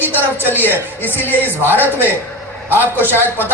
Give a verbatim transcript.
की तरफ चली है। इसीलिए इस भारत में आपको शायद पता